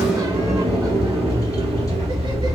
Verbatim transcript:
(no speech)